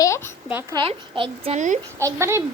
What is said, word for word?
দেখেন একজন একবারে